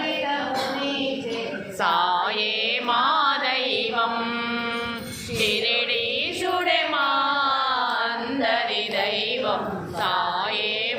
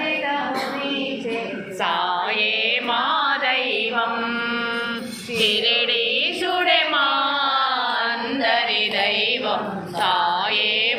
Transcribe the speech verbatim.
సాయే మా దైవం షిరిడీశుడే మా అందరి దైవం సాయే